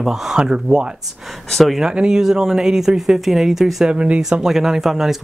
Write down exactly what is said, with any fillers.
of one hundred watts. So you're not going to use it on an eighty-three fifty, an eighty-three seventy, something like a ninety-five ninety